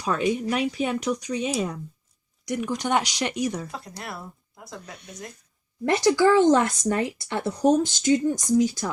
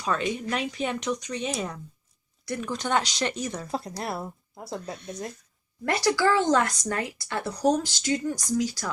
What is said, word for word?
party, nine p.m. till three a.m. Didn't go to that shit either. Fucking hell. That's a bit busy. Met a girl last night at the home students meetup.